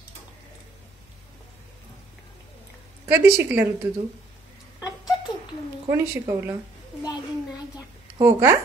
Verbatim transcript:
कधी शिकला ऋतू तू? कोणी शिकवलं? हो का?